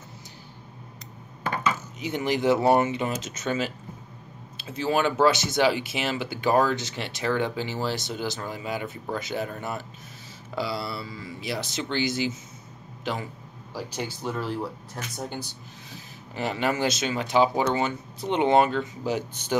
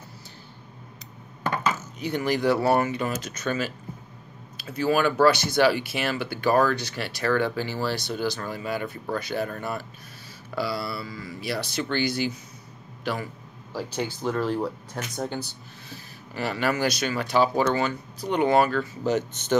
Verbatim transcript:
You can leave that long. You don't have to trim it. If you want to brush these out, you can, but the guard is going to tear it up anyway, so it doesn't really matter if you brush that or not. Um, yeah, super easy. Don't, like, takes literally, what, ten seconds? Uh, now I'm going to show you my top water one. It's a little longer, but still.